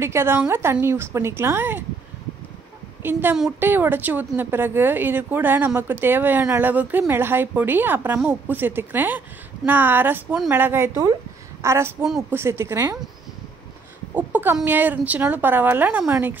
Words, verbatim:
பிடிக்காதவங்க தண்ணி யூஸ் பண்ணிக்கலாம். இந்த முட்டையை உடைச்சி ஊற்றின பிறகு இது கூட நமக்கு தேவையான அளவுக்கு மிளகாய் பொடி, அப்புறமா உப்பு சேர்த்துக்கிறேன். நான் அரை ஸ்பூன் மிளகாய் தூள், அரை ஸ்பூன் உப்பு சேர்த்துக்கிறேன். உப்பு கம்மியாக இருந்துச்சுனாலும் பரவாயில்ல, நம்ம அன்றைக்கி